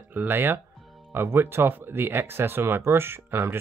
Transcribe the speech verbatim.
layer. I've whipped off the excess on my brush and I'm just